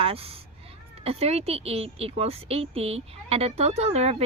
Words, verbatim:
thirty-eight equals eighty, and the total revenue